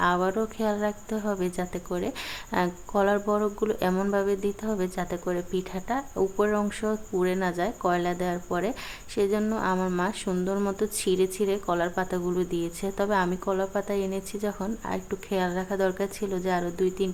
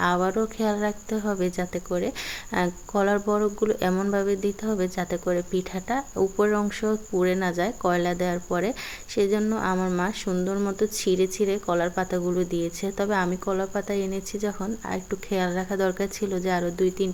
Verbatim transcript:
আবারও খেয়াল রাখতে হবে যাতে করে কলার বরফগুলো এমনভাবে দিতে হবে যাতে করে পিঠাটা উপরের অংশ পুড়ে না যায় কয়লা দেওয়ার পরে। সেজন্য আমার মা সুন্দর মতো ছিঁড়ে ছিঁড়ে কলার পাতাগুলো দিয়েছে। তবে আমি কলার পাতা এনেছি যখন আর একটু খেয়াল রাখা দরকার ছিল যে আরও দুই তিন